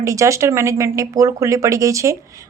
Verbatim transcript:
disaster મેનેજમેન્ટની pole ખુલ્લી પડી ગઈ છે